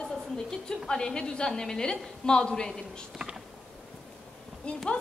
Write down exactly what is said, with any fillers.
yasasındaki tüm aleyhe düzenlemelerin mağduru edilmiştir. İnfaz